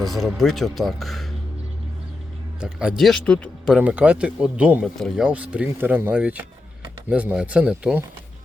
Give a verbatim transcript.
Зробити отак. Так, а де ж тут перемикати одометр? Я у спринтера навіть не знаю. Це не то.